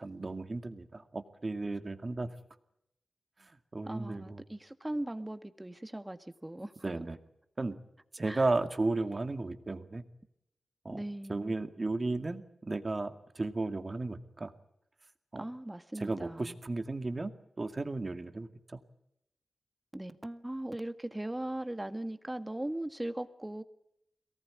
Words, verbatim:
참 너무 힘듭니다. 업그레이드를 한다는 거 너무 아 또 힘들고. 익숙한 방법이 또 있으셔 가지고. 네네. 일단 제가 좋으려고 하는 거기 때문에 어 네. 결국에는 요리는 내가 즐거우려고 하는 거니까 어 아 제가 먹고 맞습니다. 싶은 게 생기면 또 새로운 요리를 해 보겠죠. 네. 아 오늘 이렇게 대화를 나누니까 너무 즐겁고